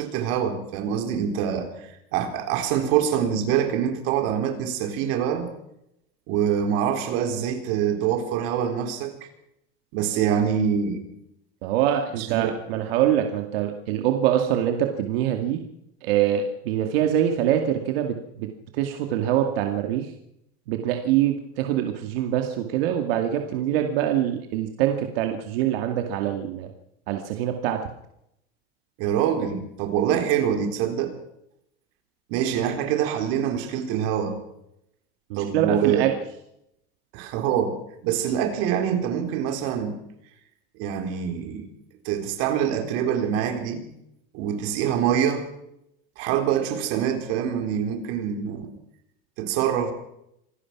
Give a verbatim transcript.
الهوا، فاهم قصدي؟ انت أح- احسن فرصة بالنسبة لك ان انت تقعد على متن السفينة بقى، ومعرفش بقى ازاي ت- توفر هوا لنفسك، بس يعني ما هو مش انت، عارف. ما انا هقول لك، ما انت القبه اصلا اللي انت بتبنيها دي آه بيبقى فيها زي فلاتر كده بت بت بتشفط الهواء بتاع المريخ، بتنقيه، تاخد الاكسجين بس وكده، وبعد كده بتملي لك بقى ال- التانك بتاع الاكسجين اللي عندك على ال على السفينه بتاعتك. يا راجل طب والله حلوة دي، تصدق؟ ماشي، احنا كده حلينا مشكلة الهوا. طب المشكله بقى و في الاكل. اه بس الاكل يعني انت ممكن مثلا يعني ت- تستعمل الاتربة اللي معاك دي وتسقيها مية، تحاول بقى تشوف سماد، فاهم يعني؟ ممكن تتصرف.